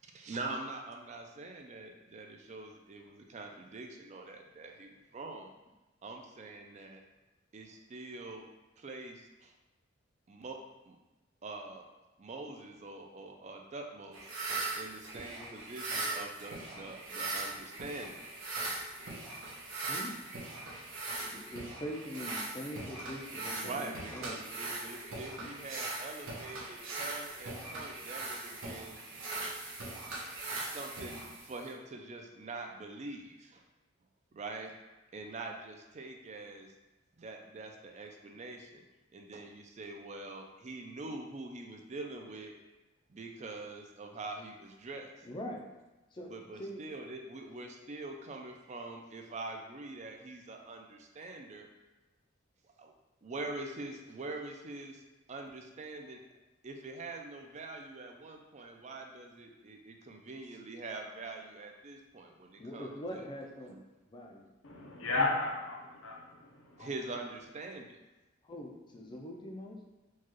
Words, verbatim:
No, I'm not. I'm not saying that that it shows it was a contradiction or that that he was wrong. I'm saying that it still placed Mo, uh, Moses or or uh, Thutmose in the same position of the the, the understanding. It's placing in the same position. Right. If, if we had elevated past and point, that would have been something for him to just not believe, right? And not just take as that that's the explanation. And then you say, well, he knew who he was dealing with because of how he was dressed. Right. So, but but see, still, it, we, we're still coming from, if I agree that he's an understander, where is his where is his understanding? If it has no value at one point, why does it, it, it conveniently have value at this point when it comes what to has no value? Yeah. His understanding. Who? To Zahuti Moses?